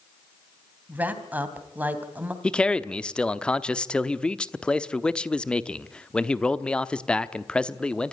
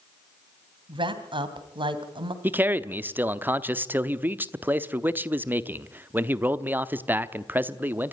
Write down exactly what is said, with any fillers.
He carried me, still unconscious, till he reached the place for which he was making, when he rolled me off his back and presently went